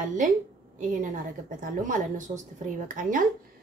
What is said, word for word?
አለኝ ይሄንን አረጋበታለሁ ማለት ነው ሶስት ፍሬ ይበቃኛል